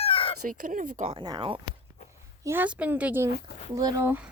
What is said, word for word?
so he couldn't have gotten out. He has been digging little